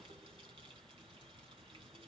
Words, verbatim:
(no speech)